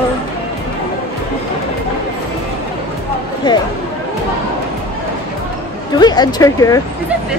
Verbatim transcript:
Okay. Do we enter here? Is it this